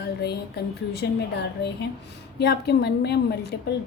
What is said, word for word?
डाल रहे हैं, कन्फ्यूजन में डाल रहे हैं, या आपके मन में मल्टीपल